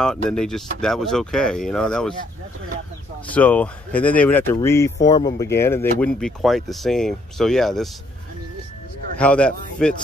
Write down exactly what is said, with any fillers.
out, and then they just, that was okay, you know, that was, that's what happens on so, and then they would have to reform them again, and they wouldn't be quite the same. So yeah, this, I mean, this, this how that fits